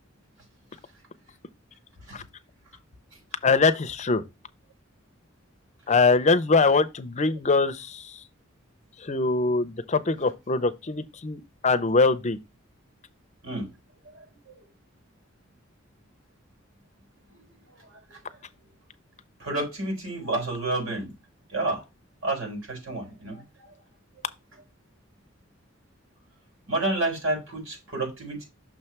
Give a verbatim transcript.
Uh, that is true. Uh, that's why I want to bring us to the topic of productivity and well-being. Mm. Productivity versus well-being. Yeah, that's an interesting one. You know, modern lifestyle puts productivity